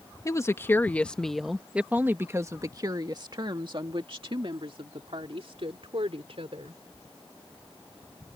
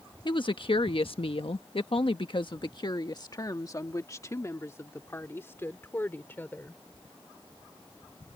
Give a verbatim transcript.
It was a curious meal, if only because of the curious terms on which two members of the party stood toward each other.